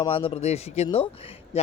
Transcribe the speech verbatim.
ാണെന്ന് പ്രതീക്ഷിക്കുന്നു.